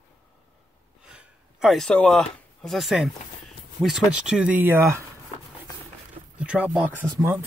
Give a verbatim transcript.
Alright, so uh, as I was saying, we switched to the, uh, the trout box this month.